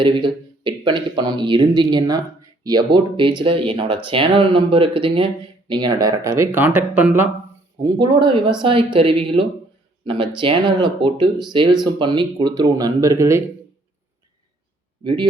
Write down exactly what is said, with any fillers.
கருவிகள் விற்பனைக்கு பண்ணணும் இருந்தீங்கன்னா அபவுட் பேஜில் என்னோடய சேனல் நம்பர் இருக்குதுங்க. நீங்கள் என்ன டைரெக்டாகவே காண்டாக்ட் பண்ணலாம். உங்களோட விவசாய கருவிகளும் நம்ம சேனலில் போட்டு சேல்ஸும் பண்ணி கொடுத்துருவோம் நண்பர்களே. வீடியோ